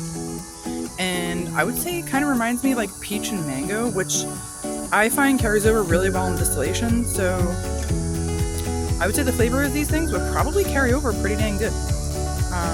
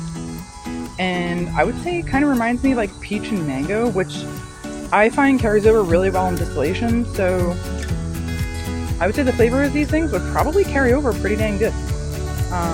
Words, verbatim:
And I would say it kind of reminds me of like peach and mango, which I find carries over really well in distillation. So I would say the flavor of these things would probably carry over pretty dang good.